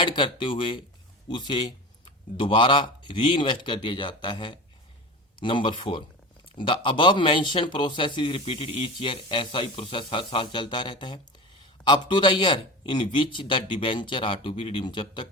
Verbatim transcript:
Add करते हुए उसे दोबारा री इन्वेस्ट कर दिया जाता है। Number four, the above mention process is repeated each year. ऐसा ही प्रोसेस हर साल चलता रहता है up to the year in which the debenture are to be redeemed, जब तक